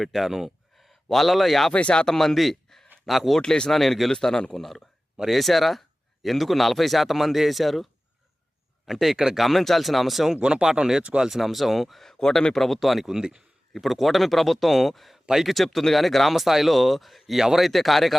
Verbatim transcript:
పెట్టాను. వాళ్ళలో యాభై శాతం మంది నాకు ఓట్లు వేసినా నేను గెలుస్తాను అనుకున్నారు. మరి వేసారా? ఎందుకు నలభై శాతం మంది వేశారు? అంటే ఇక్కడ గమనించాల్సిన అంశం, గుణపాఠం నేర్చుకోవాల్సిన అంశం కూటమి ప్రభుత్వానికి ఉంది. ఇప్పుడు కూటమి ప్రభుత్వం పైకి చెప్తుంది కానీ గ్రామ స్థాయిలో ఎవరైతే కార్యకర్త